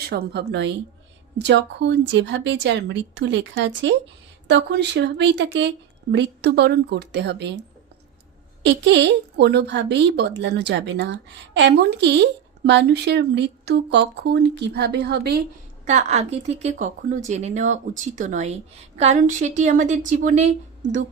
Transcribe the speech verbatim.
সম্ভব নয়। যখন যেভাবে যার মৃত্যু লেখা আছে তখন সেভাবেই তাকে মৃত্যুবরণ করতে হবে। একে কোনোভাবেই বদলানো যাবে না। এমনকি মানুষের মৃত্যু কখন কিভাবে হবে তা আগে থেকে কখনো জেনে নেওয়া উচিত নয়, কারণ সেটি আমাদের জীবনে দুঃখ